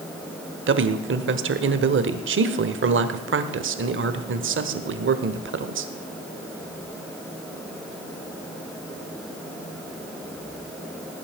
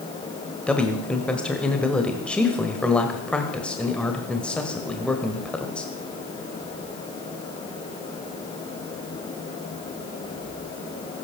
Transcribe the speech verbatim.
W. confessed her inability, chiefly from lack of practice in the art of incessantly working the pedals.